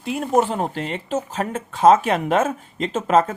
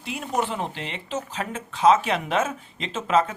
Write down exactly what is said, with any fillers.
तीन पोर्शन होते हैं, एक तो खंड खा के अंदर, एक तो प्राकृतिक